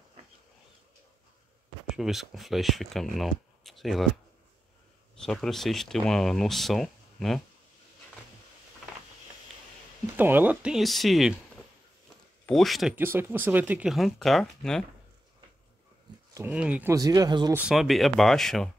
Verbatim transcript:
Deixa eu ver se com flash fica... não, sei lá. Só para vocês terem uma noção, né? Então, ela tem esse posto aqui, só que você vai ter que arrancar, né? Então, inclusive a resolução é, bem, é baixa, ó.